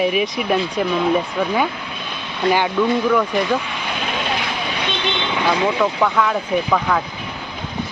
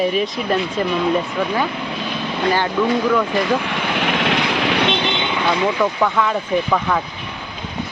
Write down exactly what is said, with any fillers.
resident છે મમલેશ્વરના અને આ ડુંગરો છે જો આ મોટો પહાડ છે પહાડ